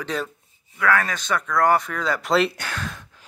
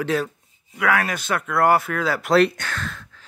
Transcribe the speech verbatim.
We did grind this sucker off here, that plate.